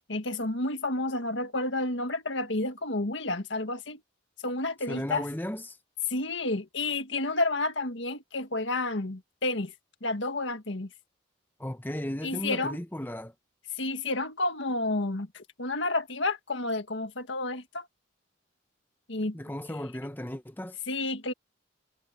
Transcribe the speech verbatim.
eh, que son muy famosas, no recuerdo el nombre, pero el apellido es como Williams, algo así. Son unas Serena tenistas, Williams. sí, y tiene una hermana también que juegan tenis, las dos juegan tenis. Ok, ella tiene una Hicieron, película. sí, hicieron como una narrativa como de cómo fue todo esto. Y De cómo se volvieron tenistas. sí,